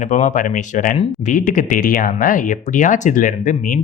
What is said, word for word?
அனுபமா பரமேஸ்வரன் வீட்டுக்கு தெரியாம எப்படியாச்சும் இதுல இருந்து மீண்டும்